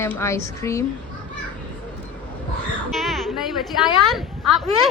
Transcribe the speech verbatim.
ice cream नहीं बची आयान आप ये